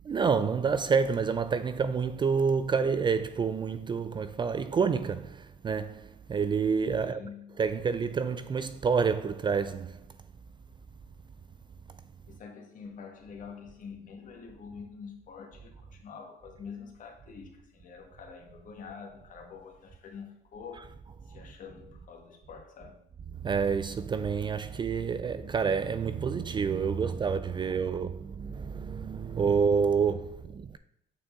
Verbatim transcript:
Não, não dá certo, mas é uma técnica muito, cari- é, tipo, muito, como é que fala? Icônica, né? Ele, a técnica é literalmente com uma história por trás, né? E sabe que assim, a parte legal é que assim, mesmo ele evoluindo no esporte, ele continuava com as mesmas características. Assim, ele era um cara envergonhado, um cara bobão, então tipo, ele não ficou se achando por causa do esporte, sabe? É, isso também acho que, é, cara, é, é muito positivo. Eu gostava de ver o, o